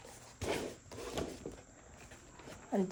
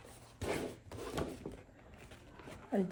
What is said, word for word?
आणि